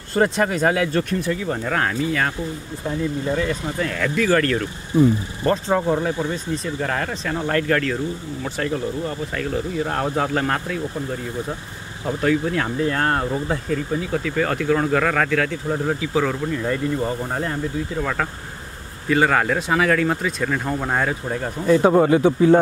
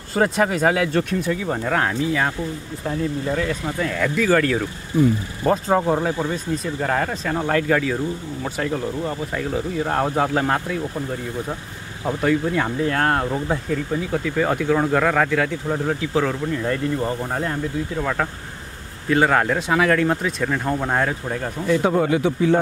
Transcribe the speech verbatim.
सुरक्षाको हिसाबले जोखिम छ कि भनेर हामी यहाँको स्थानीय मिलेर यसमा चाहिँ हेभी गाडीहरू बस ट्रकहरूलाई प्रवेश निषेध गराएर सानो लाइट गाडीहरू मोटरसाइकलहरू अब साइकलहरू यो आवाजजातलाई मात्रै ओपन गरिएको छ। अब तै पनि हामीले यहाँ रोक्दाखेरि पनि कतिपय अतिक्रमण गरेर राति राति ठुला ठुला टिप्परहरू पनि हिँडाइदिनु भएको हुनाले हामीले दुईतिरबाट पिल्लर हालेर साना गाडी मात्रै छिर्ने ठाउँ बनाएर छोडेका छौँ। ए तपाईहरुले त्यो पिल्लर